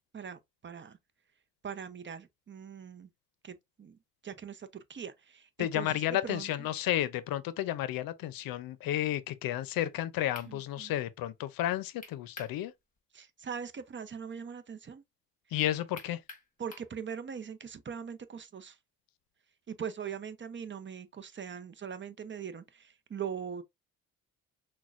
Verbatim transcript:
para, para, para mirar mm, que ya que no está Turquía. Te Entonces, llamaría de la atención, pronto, no sé, de pronto te llamaría la atención eh, que quedan cerca entre ambos, no sé, de pronto Francia, ¿te gustaría? ¿sabes que Francia no me llama la atención? ¿Y eso por qué? Porque primero me dicen que es supremamente costoso. Y pues obviamente a mí no me costean, solamente me dieron lo